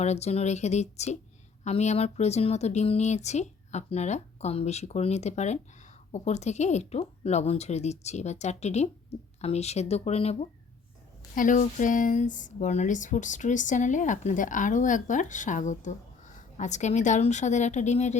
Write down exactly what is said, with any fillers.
করার জন্য রেখে দিচ্ছি। আমি আমার প্রয়োজন মতো ডিম নিয়েছি, আপনারা কম বেশি করে নিতে পারেন। ওপর থেকে একটু লবণ ছড়িয়ে দিচ্ছি। এবার চারটি ডিম আমি সেদ্ধ করে নেব। হ্যালো ফ্রেন্ডস, বর্ণালীস ফুড স্টোরিজ চ্যানেলে আপনাদের আরও একবার স্বাগত। আজকে আমি দারুণ স্বাদের একটা ডিমের